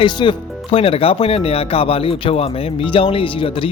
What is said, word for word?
Swift ဖွင့်တဲ့တကားဖွင့်တဲ့နေရာကာဘာလေးကိုဖြုတ်ရမယ်မီးချောင်းလေးရှိတော့